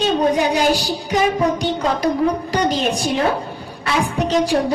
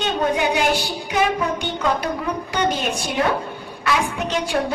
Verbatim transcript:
বোঝা যায় শিক্ষার প্রতি কত গুরুত্ব দিয়েছিল। আজ থেকে চোদ্দ